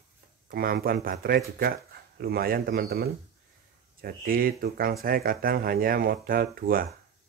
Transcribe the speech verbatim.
kemampuan baterai juga lumayan teman-teman. Jadi tukang saya kadang hanya modal dua,